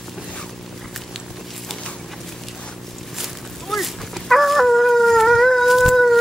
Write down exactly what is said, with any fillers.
Ui.